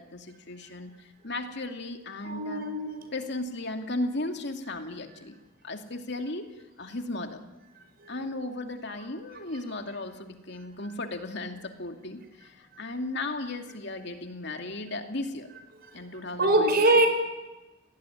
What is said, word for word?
the situation maturely and uh, patiently and convinced his family actually, especially uh, his mother. And over the time, his mother also became comfortable and supportive. And now, yes, we are getting married uh, this year in twenty twenty-six. Okay.